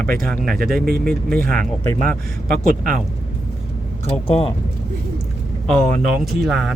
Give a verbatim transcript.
ไปทางไหนจะได้ไม่ไม่ไม่ห่างออกไปมากปรากฏอ้าวเขาก็อ๋อน้องที่ร้าน